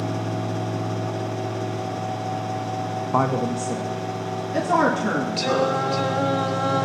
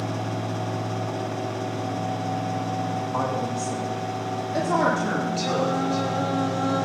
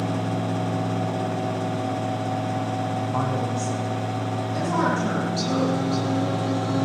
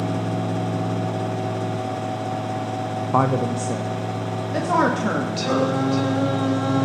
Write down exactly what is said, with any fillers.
Five of them. It's our turn. turn.